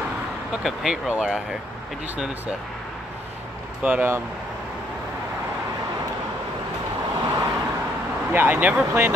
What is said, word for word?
Look, a paint roller out here. I just noticed that. But, um... yeah, I never planned